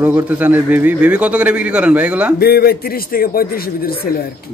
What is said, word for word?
করতে চান baby baby কত করে বিক্রি করেন ভাই এগুলা? বেবি ভাই তিরিশ থেকে পঁয়ত্রিশ এর ভিতরে সেল হয় আর কি।